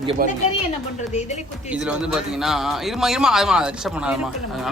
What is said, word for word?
இங்கே பாருங்க இதுல வந்து பாத்தீங்கன்னா இருமா இருமா அதுமா டிஸ்டர்ப் பண்ணாதமா.